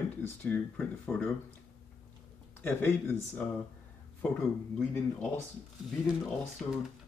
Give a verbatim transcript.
is to print the photo. F eight is uh, photo bleeding also, bleeding also